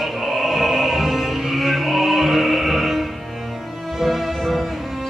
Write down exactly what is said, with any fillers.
(no speech)